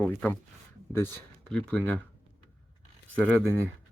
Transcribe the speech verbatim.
І там десь кріплення всередині